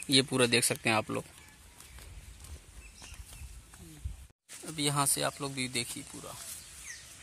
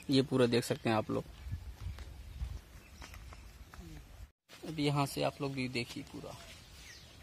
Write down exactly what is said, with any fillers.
ये पूरा देख सकते हैं आप लोग। अब यहाँ से आप लोग भी देखिए पूरा।